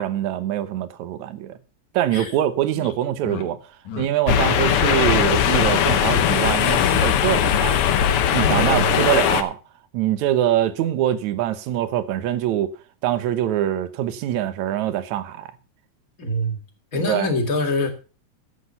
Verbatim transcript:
什么的没有什么特殊感觉。但是你说国国际性的活动确实多，因为我当时去那个看房子的话，你想那不得了。你这个中国举办斯诺克本身就当时就是特别新鲜的事儿，然后在上海，嗯，哎，那那你当时